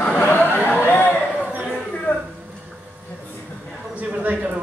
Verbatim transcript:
Không si bertanya